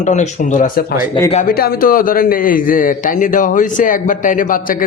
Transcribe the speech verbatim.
অনেক সুন্দর আছে। এই গাবিটা আমি তো ধরেন এই যে টাইনে দেওয়া হয়েছে, একবার টাইনে বাচ্চাকে